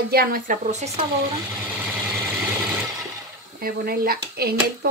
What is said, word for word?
Ya nuestra procesadora, voy a ponerla en el